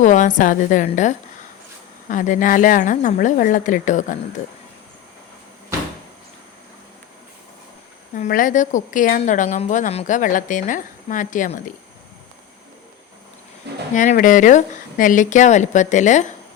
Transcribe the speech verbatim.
പോകാൻ സാധ്യതയുണ്ട്. അതിനാലാണ് നമ്മൾ വെള്ളത്തിലിട്ട് വെക്കുന്നത്. നമ്മളിത് കുക്ക് ചെയ്യാൻ തുടങ്ങുമ്പോൾ നമുക്ക് വെള്ളത്തിൽ നിന്ന് മാറ്റിയാൽ മതി. ഞാനിവിടെ ഒരു നെല്ലിക്ക വലിപ്പത്തിൽ